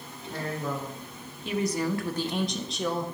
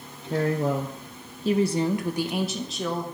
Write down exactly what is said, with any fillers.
Very well. He resumed with the ancient chill